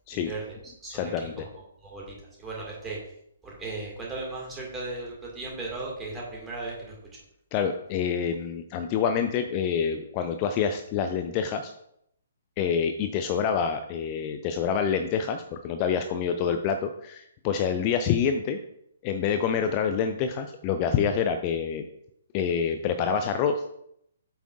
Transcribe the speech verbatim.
Sí, Viernes, son aquí exactamente. como, como bolitas. Y bueno, este, por- eh, cuéntame más acerca del platillo empedrado, que es la primera vez que lo escucho. Claro, eh, antiguamente, eh, cuando tú hacías las lentejas eh, y te sobraba, eh, te sobraban lentejas, porque no te habías comido todo el plato, pues al día siguiente, en vez de comer otra vez lentejas, lo que hacías era que eh, preparabas arroz